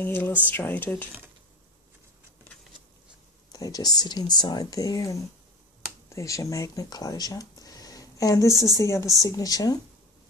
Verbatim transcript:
illustrated. They just sit inside there, and there's your magnet closure. And this is the other signature.